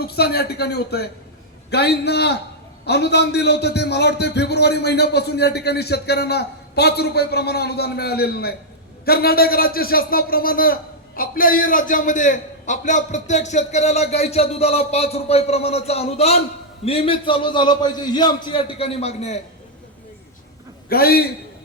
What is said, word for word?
नुकसान या ठिकाणी होतंय। गायींना अनुदान दिलं होतं ते मला वाटतं फेब्रुवारी महिन्यापासून या ठिकाणी शेतकऱ्यांना पाच रुपये प्रमाणे अनुदान मिळालेलं नाही। कर्नाटक राज्य शासनाप्रमाणे आपल्याही राज्यामध्ये आपल्या प्रत्येक शेतकऱ्याला गायीच्या दुधाला पाच रुपये प्रमाणाचं अनुदान नियमित चालू झालं पाहिजे, ही आमची या ठिकाणी मागणी आहे। गायी